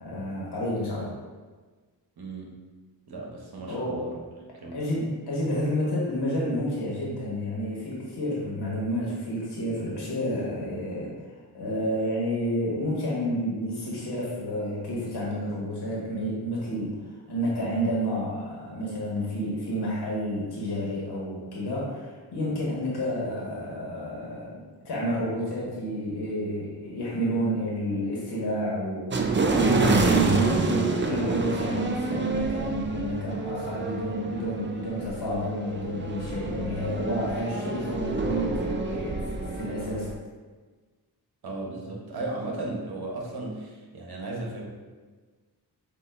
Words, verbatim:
آه علي صح. امم لا بس ما شاء الله رب العالمين. أجد أجد هذا المت- المجال ممتع جدا، يعني فيه كثير المعلومات وفيه كثير الأشياء. آه، آه، يعني ممتع من الاستكشاف. آه، كيف تعمل الروبوتات، م- مثل أنك عندما مثلا في في محل تجاري أو كذا، يمكن أنك آه، تعمل روبوتات ي- يحملون يعني السلع ويخرجون السلع من مكان من مكان آخر بدون بدون بدون تصادم، بدون أي شيء. يعني وهذا الشيء يخوف يعني في, في الأساس. اه بالظبط، ايوه عامة هو اصلا يعني انا عايز افهم